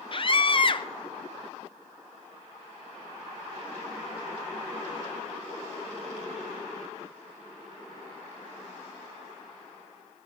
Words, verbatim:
(no speech)